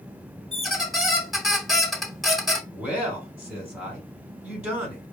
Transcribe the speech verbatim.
"Well," says I, "you done it.